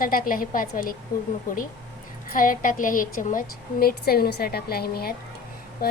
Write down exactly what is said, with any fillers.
टाकला आहे पाच वाले पूर्ण पोळी, हळद टाकली आहे एक चम्मच, मीठ चवीनुसार टाकलं आहे मी ह्यात,